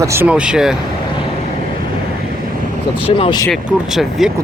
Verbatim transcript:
Zatrzymał się, zatrzymał się, kurczę, w wieku